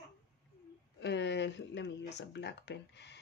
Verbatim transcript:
uh, let me use a black pen.